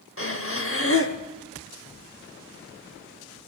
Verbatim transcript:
(no speech)